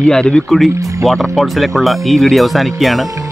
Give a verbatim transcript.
ഈ അരുവിക്കുഴി വാട്ടർഫോൾസിലേക്കുള്ള ഈ വീഡിയോ അവസാനിക്കുകയാണ്.